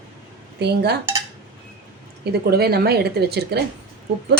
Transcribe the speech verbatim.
தேங்காய், இது கூடவே நம்ம எடுத்து வச்சுருக்கிற உப்பு,